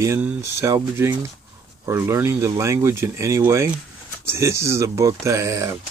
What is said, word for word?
In salvaging or learning the language in any way, this is a book to have.